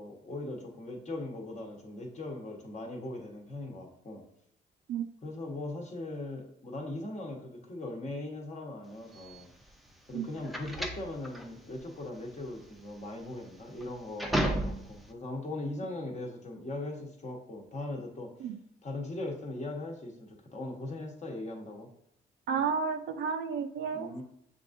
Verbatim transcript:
오히려 조금 외적인 것보다는 좀 내적인 걸 좀 많이 보게 되는 편인 것 같고. 음, 그래서 뭐 사실 뭐 나는 이상형에 그렇게 크게 얽매이는 사람은 아니어서 그래서 그냥 굳이 꼽자면은 외적보다 내적을 좀 많이 보게 된다 이런 거 같고. 그래서 아무튼 오늘 이상형에 대해서 좀 이야기할 수 있어서 좋았고, 다음에도 또 다른 주제가 있으면 이야기할 수 있으면 좋겠다. 오늘 고생했어 얘기한다고. 아, 또 다음에 얘기해. 음.